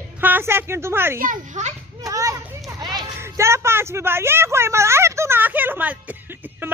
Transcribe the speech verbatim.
हाँ सेकंड तुम्हारी। चलो पांचवी बार ये कोई मत तू ना खेल हमारे